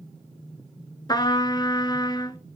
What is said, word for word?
(no speech)